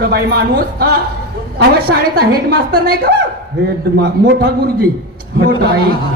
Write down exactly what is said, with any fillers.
बाई माणूस अहो शाळेचा हेडमास्तर नाही का? हेड मोठा गुरुजी मोठा